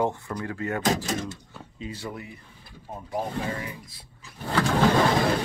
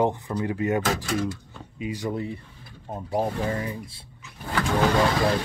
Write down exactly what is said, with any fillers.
for me to be able to easily on ball bearings, roll up like